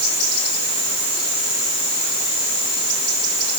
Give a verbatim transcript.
(no speech)